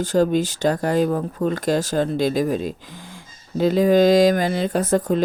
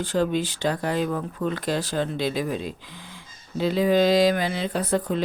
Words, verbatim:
দুশো বিশ টাকা এবং full cash on delivery delivery ম্যানের কাছে খুলে